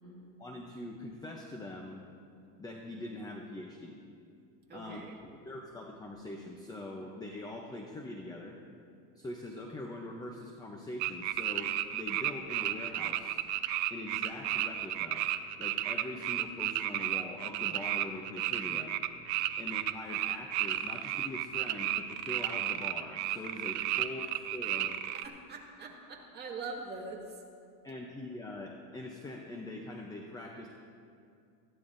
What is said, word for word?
wanted to confess to them that he didn't have a PhD. Okay. Um, nervous about the conversation, so they all played trivia together. So he says, okay, we're going to rehearse this conversation. So they built in a warehouse an exact replica, like every single poster on the wall of the bar where they play trivia. And they hired actors, not just to be his friends, but to fill out the bar. So it was a full floor. I love this. And he, uh, and it's fan- and they kind of, they practiced